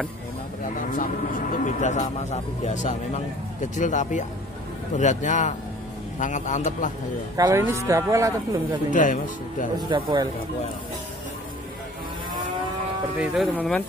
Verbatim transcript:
Memang ternyata sapi mesum itu beda sama sapi biasa. Memang kecil tapi beratnya sangat antep lah. Kalau ini sudah poel atau belum? Sudah ya mas, sudah. Oh, sudah poel. Sudah poel. Seperti itu teman-teman.